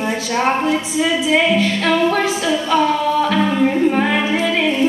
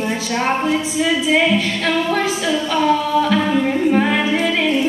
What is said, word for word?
My chocolate today, and worst of all, I'm reminded in